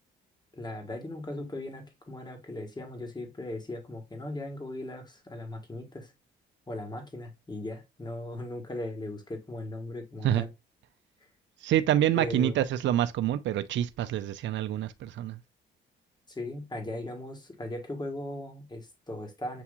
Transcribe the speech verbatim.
La verdad yo nunca supe bien aquí cómo era que le decíamos, yo siempre decía como que no, ya vengo voy a las, a las maquinitas o a la máquina y ya, no, nunca le, le busqué como el nombre como tal, Sí, también pero maquinitas es lo más común, pero chispas les decían algunas personas. sí, allá digamos, allá qué juego esto estaban